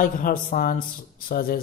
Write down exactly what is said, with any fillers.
Like her sons such as